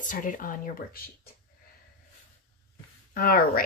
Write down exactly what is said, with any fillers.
started on your worksheet. All right.